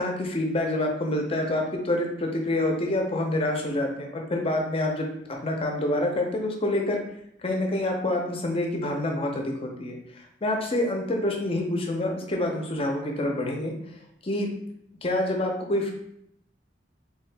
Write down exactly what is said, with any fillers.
तरह की फीडबैक जब आपको मिलता है तो आपकी त्वरित प्रतिक्रिया होती है कि आप बहुत निराश हो जाते हैं और फिर बाद में आप जब अपना काम दोबारा करते हैं तो उसको लेकर कहीं न कहीं आपको आत्मसन्देह की भावना बहुत अधिक होती है। मैं आपसे अंतिम प्रश्न यही पूछूँगा, उसके बाद हम सुझावों की तरफ बढ़ेंगे कि क्या जब आपको कोई